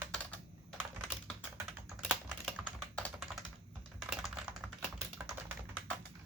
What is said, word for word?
(no speech)